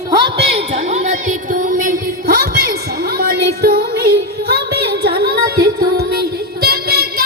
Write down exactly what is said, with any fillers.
হবে জান্নাতি তুমি, হবে সম্মানী তুমি, হবে জান্নাতি তুমি।